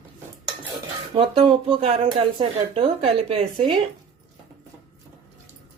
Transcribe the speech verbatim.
మొత్తం ఉప్పు కారం కలిసేటట్టు కలిపేసి